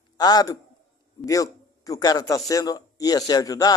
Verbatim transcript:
Ah, viu que o cara está sendo, ia ser ajudado?